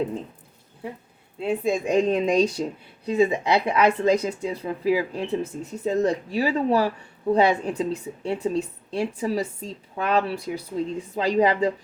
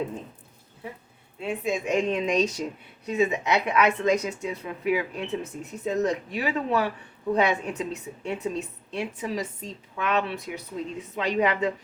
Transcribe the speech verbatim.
me. Then it says alienation. She says the act of isolation stems from fear of intimacy. She said, look, you're the one who has intimacy, intimacy, intimacy problems here, sweetie. This is why you have the